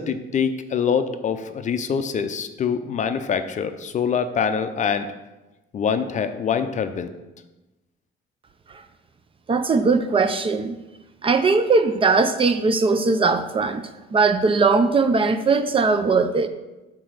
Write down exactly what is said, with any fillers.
It take a lot of resources to manufacture solar panel and one tu- wind turbine. That's a good question. I think it does take resources upfront, but the long term benefits are worth it.